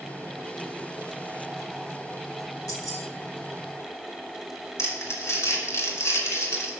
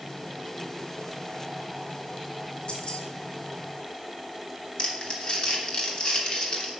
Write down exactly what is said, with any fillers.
(no speech)